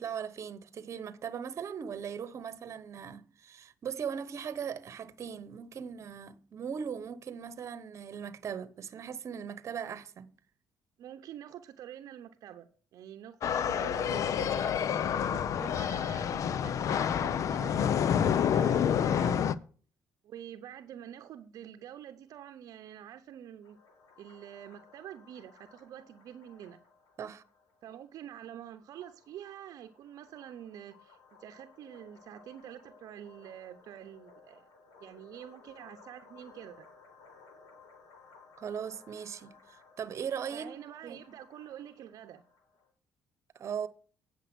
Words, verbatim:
لا، ولا فين تفتكري؟ المكتبة مثلا ولا يروحوا مثلا؟ بصي، وانا في حاجة حاجتين ممكن، مول وممكن مثلا المكتبة، بس انا احس ان المكتبة احسن. ممكن ناخد في طريقنا المكتبة، يعني نخرج وبعد ما ناخد الجولة دي طبعا، يعني أنا عارفة إن المكتبة كبيرة فهتاخد وقت كبير مننا. صح. فممكن على ما هنخلص فيها هيكون مثلا انت اخدتي الساعتين ثلاثة بتوع ال بتوع ال يعني ايه، ممكن على الساعة اتنين كده. خلاص ماشي. طب ايه رأيك؟ فهنا بقى هيبدأ كله يقولك الغدا. اه.